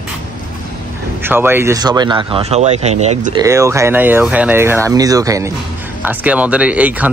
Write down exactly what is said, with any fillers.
সবাই যে সবাই না খাওয়া, সবাই খাইনি, এও খায় না, এও খায় না, এখানে আমি নিজেও খাইনি। আজকে আমাদের এইখান